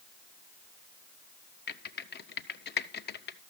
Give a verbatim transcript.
(no speech)